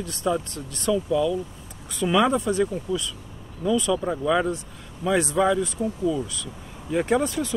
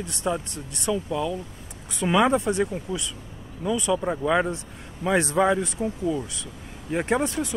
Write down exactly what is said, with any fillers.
do estado de São Paulo, acostumado a fazer concurso não só para guardas, mas vários concursos. E aquelas pessoas